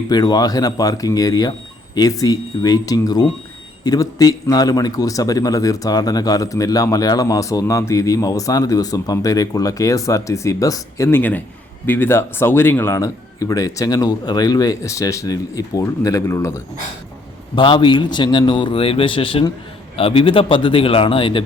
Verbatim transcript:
Prepaid വാഹന parking area, A C waiting room. ഇരുപത്തിനാല് മണിക്കൂർ ശബരിമല തീർത്ഥാടന കാലത്തും എല്ലാ മലയാള മാസം ഒന്നാം തീയതിയും അവസാന ദിവസവും പമ്പയിലേക്കുള്ള K S R T C bus എന്നിങ്ങനെ വിവിധ സൗകര്യങ്ങളാണ് ഇവിടെ ചെങ്ങന്നൂർ റെയിൽവേ സ്റ്റേഷനിൽ ഇപ്പോൾ നിലവിലുള്ളത്. ഭാവിയിൽ ചെങ്ങന്നൂർ റെയിൽവേ സ്റ്റേഷൻ വിവിധ പദ്ധതികളാണ് അതിൻ്റെ